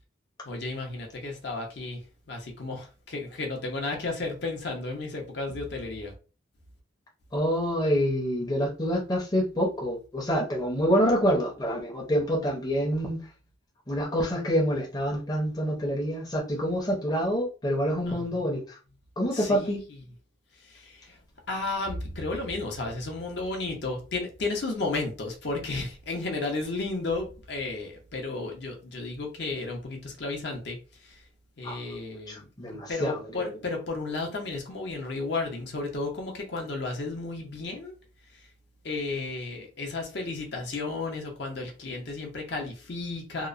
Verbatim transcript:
Oye, imagínate que estaba aquí, así como que, que no tengo nada que hacer pensando en mis épocas de hotelería. Hoy, yo la tuve hasta hace poco. O sea, tengo muy buenos recuerdos, pero al mismo tiempo también unas cosas que me molestaban tanto en hotelería. O sea, estoy como saturado, pero igual es un Ajá. mundo bonito. ¿Cómo te fue a ti? Sí. Ah, creo lo mismo, ¿sabes? Es un mundo bonito. Tiene, tiene sus momentos, porque en general es lindo, eh, pero yo, yo digo que era un poquito esclavizante. Ah, mucho, eh, demasiado, pero, diría por, yo. pero por un lado también es como bien rewarding, sobre todo como que cuando lo haces muy bien, eh, esas felicitaciones o cuando el cliente siempre califica